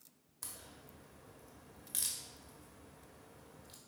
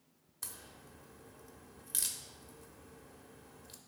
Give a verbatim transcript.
(no speech)